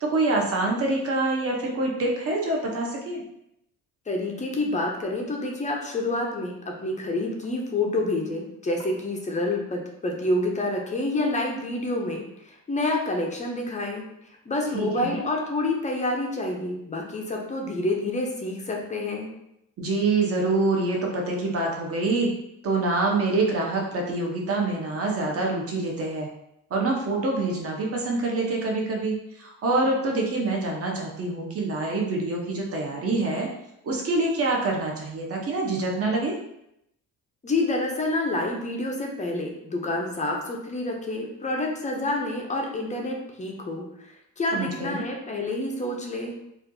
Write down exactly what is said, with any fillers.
तो कोई आसान तरीका या फिर कोई टिप है जो आप बता सकें? तरीके की बात करें तो देखिए आप शुरुआत में अपनी खरीद की फोटो भेजें, जैसे कि सरल पत- प्रतियोगिता रखें या लाइव वीडियो में नया कलेक्शन दिखाएं। बस ठीक मोबाइल है। और थोड़ी तैयारी चाहिए, बाकी सब तो धीरे धीरे सीख सकते हैं। जी, ज़रूर, ये तो पते की बात हो गई। तो ना मेरे ग्राहक प्रतियोगिता में ना ज़्यादा रुचि लेते हैं और ना फ़ोटो भेजना भी पसंद कर लेते हैं कभी-कभी। और तो देखिए मैं जानना चाहती हूँ कि लाइव वीडियो की जो तैयारी है, उसके लिए क्या करना चाहिए ताकि ना झिझक ना लगे? जी दरअसल ना लाइव वीडियो से पहले दुकान साफ सुथरी रखें, प्रोडक्ट सजा लें और इंटरनेट ठीक हो। क्या समझ दिखना गई। है पहले ही सोच लें।